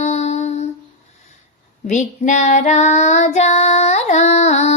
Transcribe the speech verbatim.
Vighnaraja